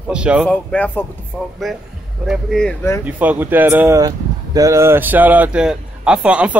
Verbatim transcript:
For sure. Folk, man. I fuck with the folk, man. Whatever it is, man. You fuck with that, uh, that, uh, shout out that. I fuck, I'm fuck